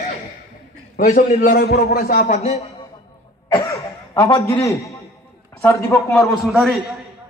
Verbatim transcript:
Oi somni dularoi बर' फरायसा आफादनि आफादगिरि सार दीपक कुमार बसुमतारी